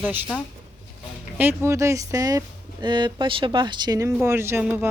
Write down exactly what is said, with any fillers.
arkadaşlar. Evet, burada ise e, Paşa Bahçe'nin borcamı var.